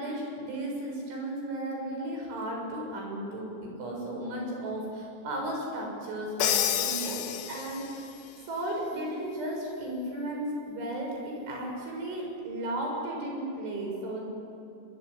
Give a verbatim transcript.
These systems were really hard to undo because so much of power structures were involved. And salt didn't just influence wealth, it actually locked it in place. So